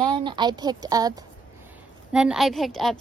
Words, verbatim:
Then I picked up, then I picked up